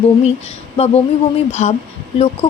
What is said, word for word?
বমি বা বমি বমি ভাব লক্ষ্য